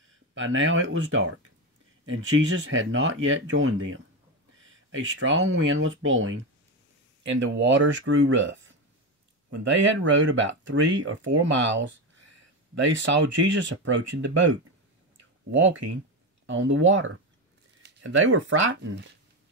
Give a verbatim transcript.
By now it was dark, and Jesus had not yet joined them. A strong wind was blowing, and the waters grew rough. When they had rowed about three or four miles, they saw Jesus approaching the boat, walking on the water, and they were frightened